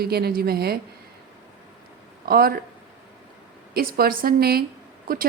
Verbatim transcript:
की एनर्जी में है और इस पर्सन ने कुछ